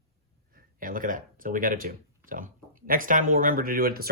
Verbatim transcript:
Yeah, look at that. So we got a two. So next time we'll remember to do it at the start.